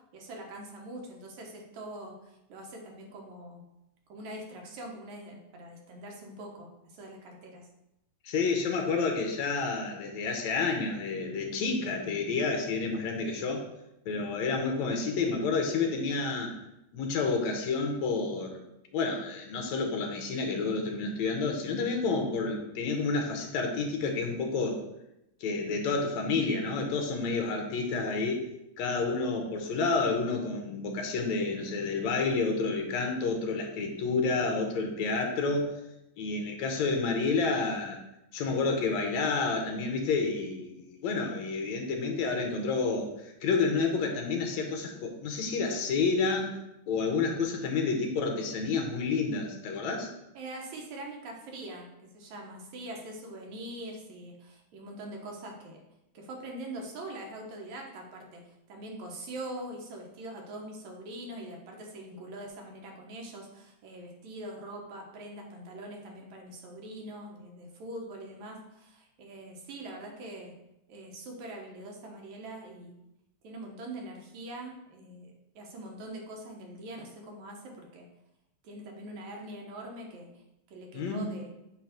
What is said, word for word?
eso la cansa mucho, entonces esto lo hace también como, como una distracción, como una, para distenderse un poco, eso de las carteras. Sí, yo me acuerdo que ya desde hace años, de, de chica, te diría, si eres más grande que yo, pero era muy jovencita y me acuerdo que siempre tenía mucha vocación por, bueno, no solo por la medicina, que luego lo terminé estudiando, sino también como por, tenía como una faceta artística que es un poco que de toda tu familia, ¿no? Todos son medios artistas ahí, cada uno por su lado, algunos con vocación de, no sé, del baile, otro del canto, otro la escritura, otro el teatro, y en el caso de Mariela, yo me acuerdo que bailaba también, ¿viste? Y, y bueno, y evidentemente ahora encontró, creo que en una época también hacía cosas, no sé si era cera o algunas cosas también de tipo artesanías muy lindas, ¿te acordás? Era así, cerámica fría, que se llama así, hace souvenirs y, y un montón de cosas que, que fue aprendiendo sola, es autodidacta aparte. También cosió, hizo vestidos a todos mis sobrinos y de aparte se vinculó de esa manera con ellos, eh, vestidos, ropas, prendas, pantalones también para mis sobrinos, de, de fútbol y demás. Eh, sí, la verdad que es súper habilidosa Mariela y tiene un montón de energía, eh, y hace un montón de cosas en el día, no sé cómo hace porque tiene también una hernia enorme que, que le quedó ¿Mm? de,